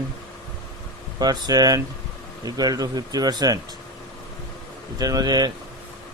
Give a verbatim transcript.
percent equal to fifty percent এটার মধ্যে